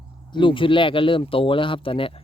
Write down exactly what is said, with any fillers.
ลูกชุดแรกก็เริ่มโตแล้วครับตอนเนี้ย